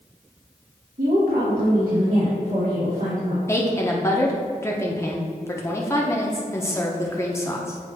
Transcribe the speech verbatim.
You will probably need him again before he will find him out. Bake in a buttered dripping pan for twenty-five minutes and serve with cream sauce.